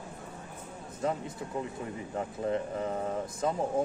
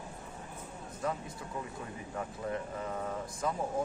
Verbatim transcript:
Znam isto koliko i vi. Dakle, samo